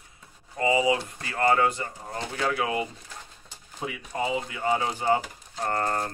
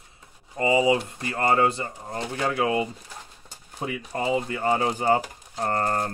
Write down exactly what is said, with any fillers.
all of the autos. Oh, we got a gold. Putting all of the autos up. Um,